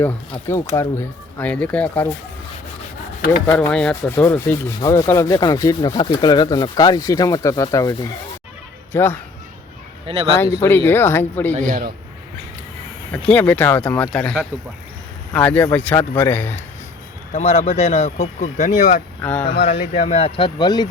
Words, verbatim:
આ કેવું કારું છે અહીંયા દેખાય આ કારું એવું કારું અહીંયા તો ધોરું થઈ ગયું હવે કલર દેખાનો સીટનો ખાકી કલર હતો ને કારી સીટ સમજતો તો હતા હોય જો એને હાંજ પડી ગયો હાંજ પડી ગયો ક્યાં બેઠા હો તમે અત્યારે છત ઉપર આજે ભાઈ છત ભરે છે તમારા બધાને ખૂબ ખૂબ ધન્યવાદ તમારા લીધે અમે આ છત ભરી લીધી